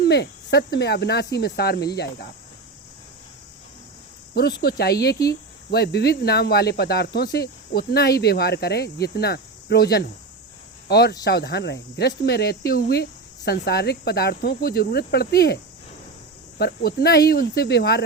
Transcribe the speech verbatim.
में, सत्य में, अविनाशी में सार मिल जाएगा आपको। पुरुष को चाहिए कि वह विविध नाम वाले पदार्थों से उतना ही व्यवहार करें जितना प्रयोजन हो और सावधान रहें। गृहस्थ में रहते हुए सांसारिक पदार्थों को जरूरत पड़ती है, पर उतना ही उनसे व्यवहार